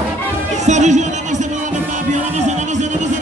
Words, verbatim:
Salut, je vais avancer, on avance, on avance, on avance, on avance.